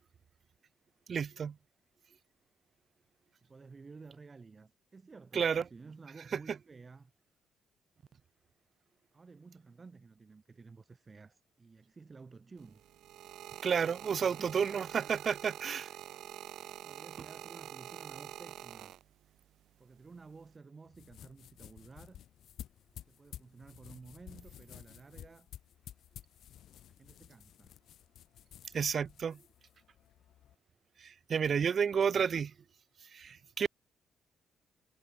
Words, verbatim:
Listo. Podés vivir de regalías. Es cierto, claro. Si tienes una voz muy fea. Ahora hay muchos cantantes que no tienen, que tienen voces feas. Y existe el autotune. Claro, usa autotune, ¿no? Porque tener una voz hermosa y cantar música vulgar se puede funcionar por un momento, pero a la larga la gente se cansa. Exacto. Ya mira, yo tengo otra a ti.